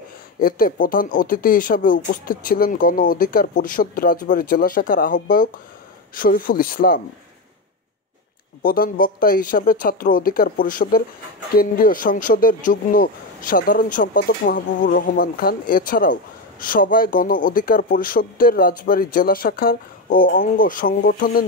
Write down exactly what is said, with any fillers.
এতে প্রধান অতিথি হিসাবে উপস্থিত ছিলেন গণ অধিকার পরিষদ রাজবাড়ী জেলা শাখার আহ্বায়ক শরীফুল ইসলাম। প্রধান বক্তা হিসাবে ছাত্র অধিকার পরিষদের কেন্দ্রীয় সংসদের যুগ্ম সাধারণ সম্পাদক মাহবুবুর রহমান খান। এছাড়াও সভায় গণ অধিকার পরিষদের রাজবাড়ী জেলা শাখার ও অঙ্গ সংগঠনের